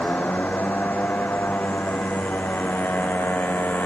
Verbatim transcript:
(no speech)